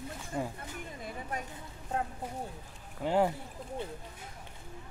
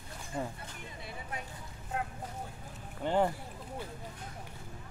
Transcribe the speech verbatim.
Nè